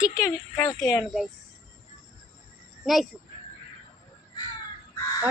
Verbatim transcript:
Chicken കളക്കുകയാണ് guys. Nice.